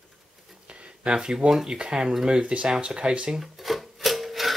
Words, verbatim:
Now if you want, you can remove this outer casing